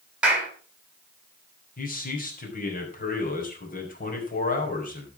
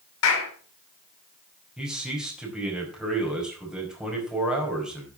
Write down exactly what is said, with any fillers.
He ceased to be an imperialist within twenty-four hours, in